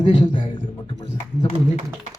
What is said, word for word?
ದೇಶದಲ್ಲಿ ತಯಾರಿದ್ರು ಮೊಟ್ಟ ಮೊದಲ ಇಂಥ